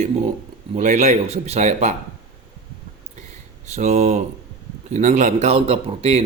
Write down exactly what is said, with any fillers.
mo mulaylay o sa Bisaya pa. So kinanglan kaon ka protein